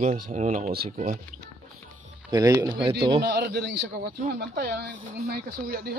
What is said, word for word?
Guys, ano na ako si Kuan. Kay layo na ka ito. Hindi na ara din isa ka watchman bantay ang may kasuya diha.